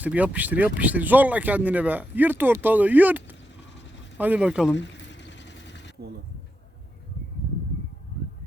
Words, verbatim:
Yapıştır yapıştır. Zorla kendini be. Yırt ortalığı yırt. Hadi bakalım.